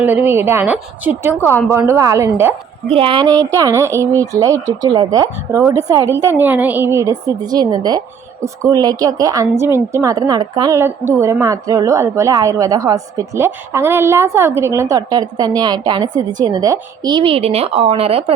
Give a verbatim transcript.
ഉള്ളൊരു വീടാണ്. ചുറ്റും കോമ്പൗണ്ട് വാളുണ്ട്. ഗ്രാനൈറ്റ് ആണ് ഈ വീട്ടിൽ ഇട്ടിട്ടുള്ളത്. റോഡ് സൈഡിൽ തന്നെയാണ് ഈ വീട് സ്ഥിതി ചെയ്യുന്നത്. സ്കൂളിലേക്കൊക്കെ അഞ്ച് മിനിറ്റ് മാത്രം നടക്കാനുള്ള ദൂരം മാത്രമേ ഉള്ളൂ. അതുപോലെ ആയുർവേദ ഹോസ്പിറ്റൽ, അങ്ങനെ എല്ലാ സൗകര്യങ്ങളും തൊട്ടടുത്ത് തന്നെയായിട്ടാണ് സ്ഥിതി ചെയ്യുന്നത്. ഈ വീടിന് ഓണർ